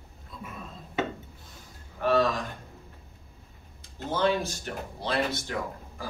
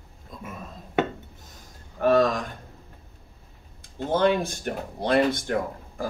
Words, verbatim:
Uh, limestone, limestone.